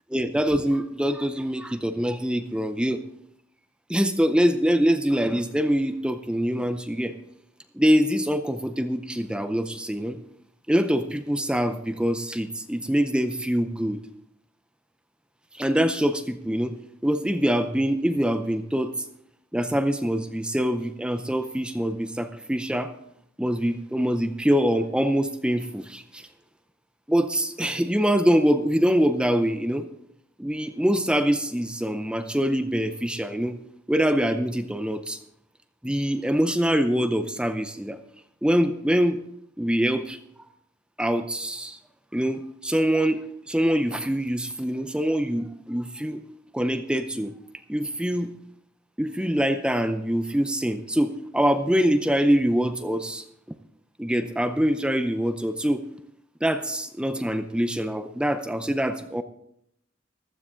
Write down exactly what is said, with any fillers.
Yeah, that doesn't that doesn't make it automatically wrong. You let's talk let's let, let's do like this. Let me talk in human to you again. There is this uncomfortable truth that I would love to say, you know. A lot of people serve because it it makes them feel good. And that shocks people, you know, because if they have been if they have been taught that service must be self uh, selfish, must be sacrificial, must be must be pure or almost painful. But humans don't work. We don't work that way, you know. We most service is um, maturely beneficial, you know, whether we admit it or not. The emotional reward of service is that when when we help out, you know, someone someone you feel useful, you know, someone you you feel connected to, you feel you feel lighter and you feel seen. So our brain literally rewards us. You get our brain literally rewards us. So that's not manipulation. I'll, that's I'll say that's